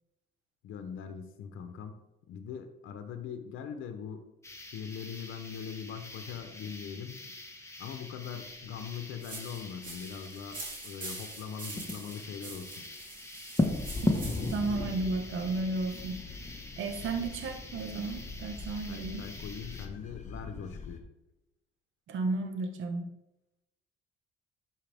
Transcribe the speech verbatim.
Gönder gitsin kankam. Bir de arada bir gel de bu şiirlerini ben böyle bir baş başa dinleyelim. Ama bu kadar gamlı kederli olmasın. Biraz daha böyle hoplamalı zıplamalı şeyler olsun. Tamam hadi bakalım öyle olsun. E, sen bir çay koy o zaman. Ben sana hadi çay koyayım. Sen de ver coşkuyu. Tamamdır canım.